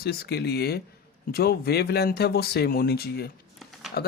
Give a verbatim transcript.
इसके लिए जो वेवलेंथ है वो सेम होनी चाहिए।